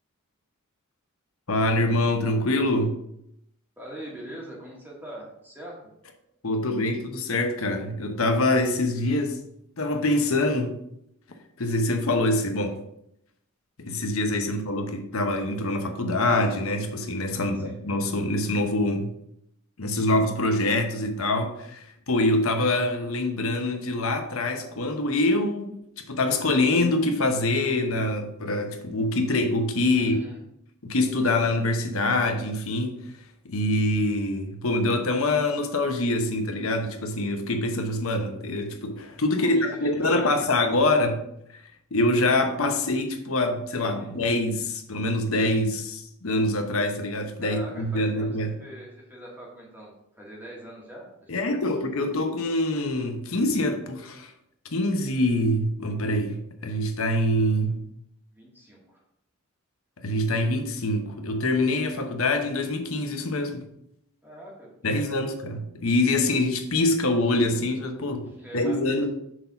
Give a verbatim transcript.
Fala, irmão, tranquilo? Fala aí, beleza? Como que você tá? Tudo certo? Pô, tô bem, tudo certo, cara. Eu tava esses dias, tava pensando, pensei, você me falou esse, bom, esses dias aí você me falou que tava, entrou na faculdade, né? Tipo assim, nessa Sim. nosso, nesse novo, nesses novos projetos e tal. Pô, e eu tava lembrando de lá atrás, quando eu, tipo, tava escolhendo o que fazer, na, pra, tipo, o que, tre- o que Uhum. o que estudar na universidade, enfim. E, pô, me deu até uma nostalgia, assim, tá ligado? Tipo assim, eu fiquei pensando, tipo assim, mano, eu, tipo, tudo que ele tá começando a passar agora, eu já passei, tipo, há, sei lá, dez pelo menos dez anos atrás, tá ligado? Tipo, dez Caraca, quinze faz tempo que você anos. fez, você fez a facu, então? Fazia dez anos já? Já? É, então, porque eu tô com quinze anos, pô, quinze, Bom, peraí, a gente tá em. Vinte e cinco. A gente tá em vinte e cinco. Eu terminei a faculdade em dois mil e quinze, isso mesmo. Caraca, Dez anos, cara. E assim, a gente pisca o olho assim, e fala, pô, é dez anos. rapidinho.